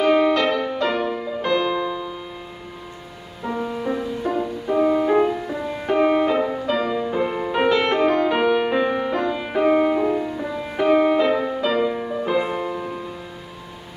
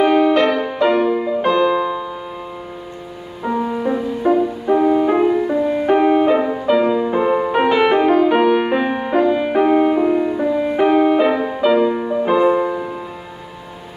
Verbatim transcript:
(no speech)